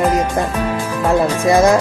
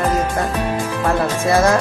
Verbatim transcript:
dieta balanceada